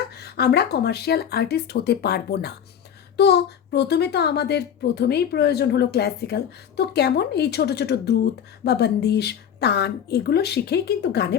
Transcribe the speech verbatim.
আমরা commercial artist হতে পারবো না। তো প্রথমে তো আমাদের প্রথমেই প্রয়োজন হলো ক্লাসিক্যাল। তো কেমন এই ছোট ছোট দ্রুত বা বন্দিশ, তান এগুলো শিখেই কিন্তু গানে